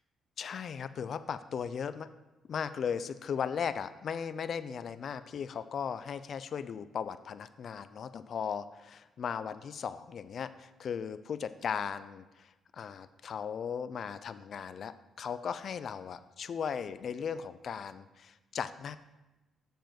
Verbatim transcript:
ใช่ครับ ถือว่าปรับตัวเยอะ ม มากเลย สึ คือวันแรกอะไม่ ไม่ได้มีอะไรมาก พี่เขาก็ให้แค่ช่วยดูประวัติพนักงานเนาะ แต่พอมาวันที่ สอง อย่างเงี้ย คือผู้จัดการ อ่า เขามาทำงานแล้ว เขาก็ให้เราอะช่วยในเรื่องของการจัดหน้า